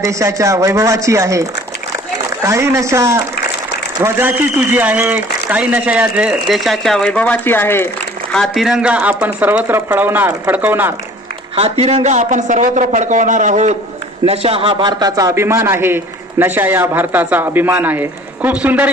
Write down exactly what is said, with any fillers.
देशाच्या वैभवाची आहे. काही नशा ध्वजाची तुझी आहे, काही नशा या देशाच्या वैभवाची आहे. हा तिरंगा आपण सर्वत्र फडवणार फडकवणार हा तिरंगा आपण सर्वत्र फडकवणार आहोत. नशा हा भारताचा अभिमान आहे. नशा या भारताचा अभिमान आहे. खूप सुंदर